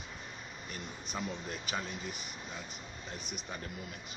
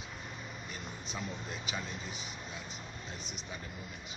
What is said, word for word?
in some of the challenges that exist at the moment.